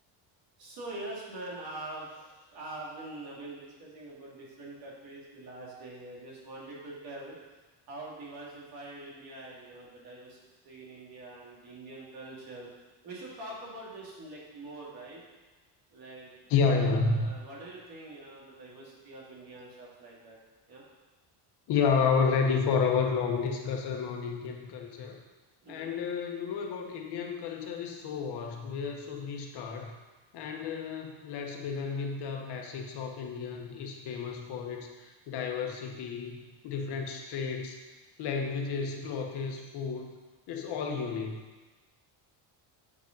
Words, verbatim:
So yes, man. Uh, I've been I've been discussing about different countries the last day. I just wanted to tell how diversified India is. You know, the diversity in India and the Indian culture. We should talk about this like more, right? Like, Yeah, yeah. uh, what do you think? You know, the diversity of India and stuff like that. Yeah. Yeah, ready for our long discussion on Indian culture. And Mm-hmm. uh, you know about Indian culture is so vast. Where should we start? And uh, let's begin with the basics of India is famous for its diversity, different states, languages, clothes, food. It's all unique.